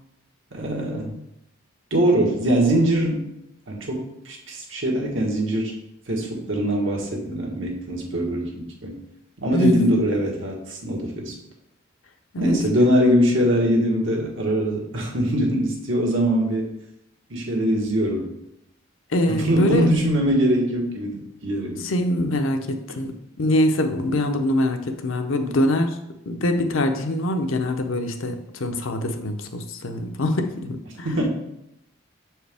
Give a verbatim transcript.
Ee, doğru. Yani zincir, yani çok pis bir şey derken zincir fast foodlarından bahsetmeden McDonald's, Burger King gibi. Ama dediğin doğru, evet haklısın, o da fast food. Evet. Neyse, döner gibi şeyler yediğimde ara ara canım istiyor. O zaman bir bir şeyler izliyorum. Ee, Bunu, bunu böyle düşünmeme gerek yok gibi yiyerek. şey merak ettim. Niyeyse bir anda bunu merak ettim. Yani böyle dönerde bir tercihin var mı? Genelde böyle işte atıyorum sade severim, soslu severim falan.